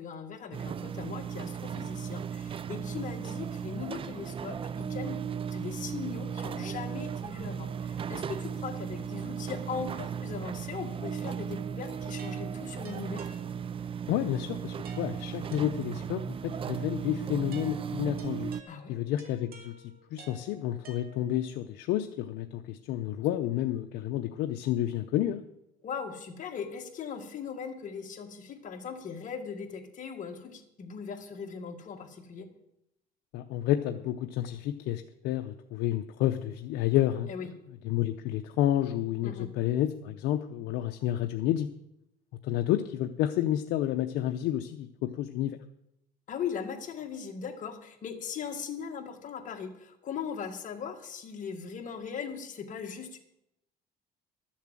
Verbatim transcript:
Eu eu un verre avec un pote à moi qui est astrophysicien et qui m'a dit que les nouveaux télescopes captent des signaux qui n'ont jamais été vus avant. Est-ce que tu crois qu'avec des outils encore plus avancés, on pourrait faire des découvertes qui changeraient tout sur l'univers? Oui, bien sûr, parce que tu vois, chaque nouveau télescope en fait, révèle des phénomènes inattendus. Ce qui veut dire qu'avec des outils plus sensibles, on pourrait tomber sur des choses qui remettent en question nos lois ou même carrément découvrir des signes de vie inconnus. Hein. Waouh, super! Et est-ce qu'il y a un phénomène que les scientifiques, par exemple, ils rêvent de détecter ou un truc qui bouleverserait vraiment tout en particulier? Bah, en vrai, tu as beaucoup de scientifiques qui espèrent trouver une preuve de vie ailleurs, hein, Eh oui. comme des molécules étranges ou une Mhm. exoplanète, par exemple, ou alors un signal radio inédit. On en a d'autres qui veulent percer le mystère de la matière invisible aussi qui compose l'univers. Ah oui, la matière invisible, d'accord. Mais si un signal important apparaît, comment on va savoir s'il est vraiment réel ou si c'est pas juste